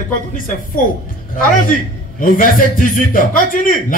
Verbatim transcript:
C'est faux. Allons-y. Au verset dix-huit. Continue.